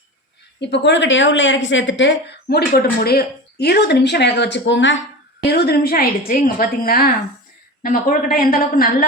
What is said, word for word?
இப்போ கொழுக்கட்டையை உள்ளே இறக்கி சேர்த்துட்டு மூடி போட்டு மூடி இருபது நிமிஷம் வேக வச்சுக்கோங்க. இருபது நிமிஷம் ஆயிடுச்சு. இங்கே பார்த்தீங்களா நம்ம கொழுக்கட்டை எந்த அளவுக்கு நல்லா